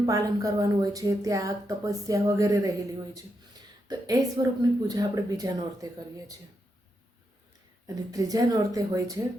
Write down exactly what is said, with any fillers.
પાલન કરવાનું હોય છે, ત્યાગ, તપસ્યા વગેરે રહેલી હોય છે. તો એ સ્વરૂપની પૂજા આપણે બીજા નોરતે કરીએ છીએ. અને ત્રીજા નોરતે હોય છે